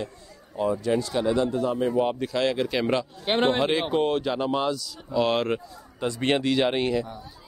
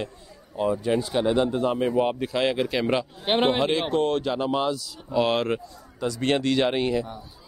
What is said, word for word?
और जेंट्स का अलहदा इंतजाम है, वो आप दिखाएं अगर कैमरा, तो हर एक को जानामाज और तस्बीहां दी जा रही हैं।